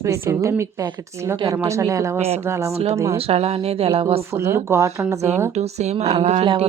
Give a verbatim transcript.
ఏంటంటే మీకు ప్యాకెట్స్లో గరం మసాలా ఎలా వస్తుందో అలా ఉంటుంది. మసాలా అనేది ఎలా వస్తుందో ఘాట్ ఉండదు, సేమ్ అలా ఫ్లేవర్